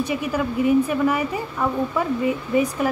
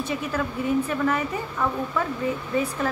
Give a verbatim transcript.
नीचे की तरफ ग्रीन से बनाए थे, अब ऊपर बेस कलर